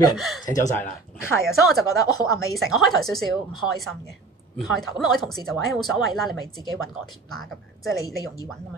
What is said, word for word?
人請走晒啦。係啊，所以我就覺得我好 amazing。我開頭少少唔開心嘅，嗯、開頭咁我啲同事就話：誒、欸、冇所謂啦，你咪自己揾個貼啦咁樣，即係你你容易揾啊嘛。